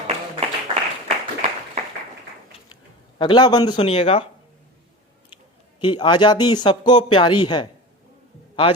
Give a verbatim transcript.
अगला बंद सुनिएगा कि आज़ादी सबको प्यारी है।